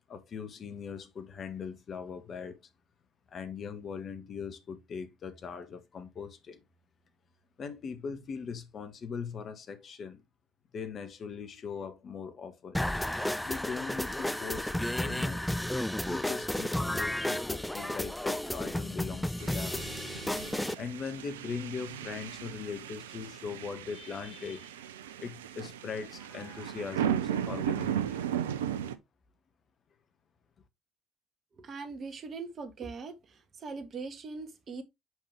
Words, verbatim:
A few seniors could handle flower beds, and young volunteers could take the charge of composting. When people feel responsible for a section, they naturally show up more often. We don't need to force them, we just need to make them feel like the joy belongs to them. And when they bring their friends or relatives to show what they planted, it spreads enthusiasm for the community. And we shouldn't forget celebrations either.